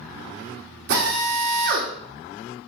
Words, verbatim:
(no speech)